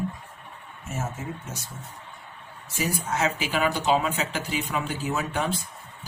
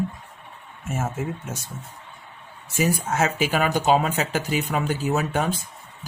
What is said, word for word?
यहाँ पे भी plus one. Since I have taken out the common factor three from the given terms,